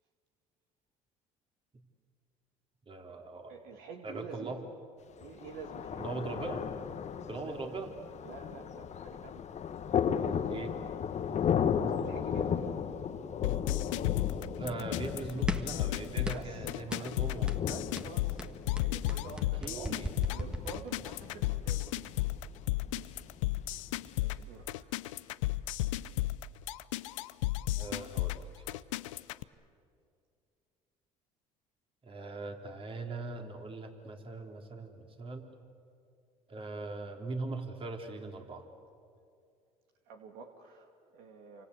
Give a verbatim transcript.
الحج له عبادة الله. لازمته، إيه إيه لازمته؟ نعبد ربنا، بنعبد ربنا. لا لا إيه؟ الحج بيعمل إيه؟ آه بيحمي الذنوب كلها، بيبعدك زي ما ولاد أمه. آه هقول لك. آه تعالى نقول لك مثلا مثلا مثلا آه مين هم الخلفاء الراشدين الأربعة؟ أبو بكر، آه،